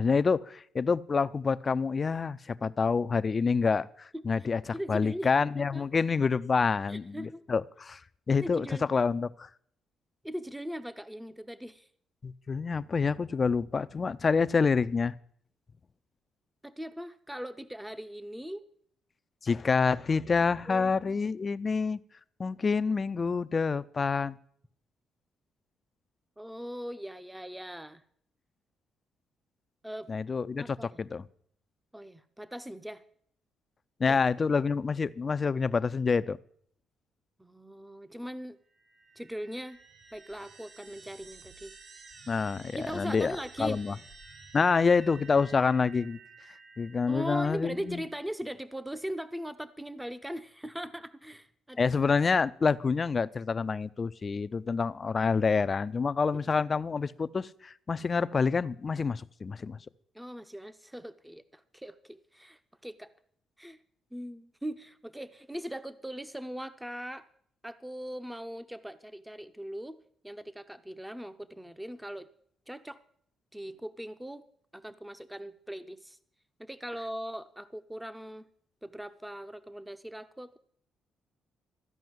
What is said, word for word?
Hanya itu itu lagu buat kamu ya, siapa tahu hari ini nggak nggak diajak Itu judulnya balikan ya mungkin minggu depan gitu. Ya itu itu judul cocok lah untuk itu judulnya apa Kak yang itu tadi? judulnya apa ya? Aku juga lupa. Cuma cari aja liriknya. Tadi apa? Kalau tidak hari ini, Jika tidak hari ini, mungkin minggu depan. oh ya ya ya. Eh, Nah itu itu apa cocok ya? gitu. Oh ya, Batas Senja. Ya itu lagunya masih masih lagunya Batas Senja itu. Oh, cuman judulnya Baiklah Aku Akan Mencarinya tadi. Nah ya Kita nanti usahakan lagi. kalem lah. Nah ya itu kita usahakan lagi. Jika tidak Oh, ini hari berarti ini. ceritanya sudah diputusin tapi ngotot pingin balikan. Eh Aduh. sebenarnya lagunya nggak cerita tentang itu sih, itu tentang orang L D R-an. Cuma kalau misalkan kamu habis putus masih ngarep balikan, masih masuk sih, masih masuk. Oh, masih masuk. Iya, oke oke. Oke, Kak. Oke, ini sudah aku tulis semua, Kak. Aku mau coba cari-cari dulu yang tadi Kakak bilang, mau aku dengerin. Kalau cocok di kupingku akan aku masukkan playlist. Nanti kalau aku kurang beberapa rekomendasi lagu, aku